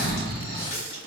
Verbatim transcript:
(no speech)